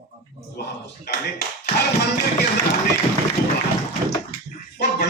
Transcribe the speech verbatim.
वाह, हर मंदिर के अंदर हमने और